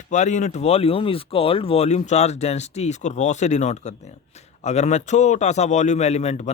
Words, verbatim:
Per unit volume is called volume charge density, इसको raw से denote करते हैं। अगर मैं छोटा सा वॉल्यूम एलिमेंट